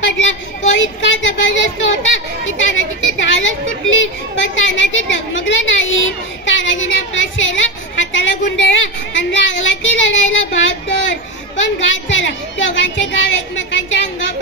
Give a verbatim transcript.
तो इतका जबरदस्त होता की तानाजीची ढालच तुटली, पण तानाजी डगमगला नाही. तानाजीने आपला शेला हाताला गुंडाळला आणि लागला की लढाईला बहादर, पण घात झाला. दोघांचे गाव एकमेकांच्या अंगावर